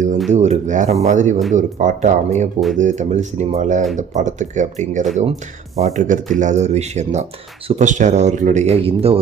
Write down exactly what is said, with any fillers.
இது வந்து ஒரு வேறு மாதிரி வந்து ஒரு பாட்டாக அமைய போகுது தமிழ் சினிமாவில் இந்த படத்துக்கு அப்படிங்கிறதும் மாற்றுக்கருத்து இல்லாத ஒரு விஷயந்தான். சூப்பர் ஸ்டார் அவர்களுடைய இந்த